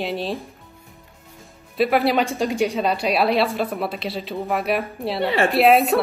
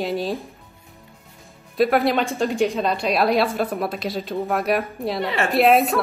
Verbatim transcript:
Wy pewnie macie to gdzieś raczej, ale ja zwracam na takie rzeczy uwagę. Nie no, piękna.